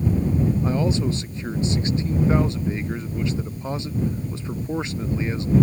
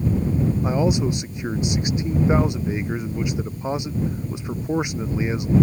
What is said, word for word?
I also secured sixteen thousand acres in which the deposit was proportionately as